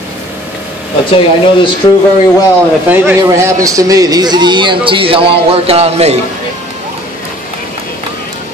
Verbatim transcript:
I'll tell you, I know this crew very well, and if anything ever happens to me, these are the E M Ts I want working on me.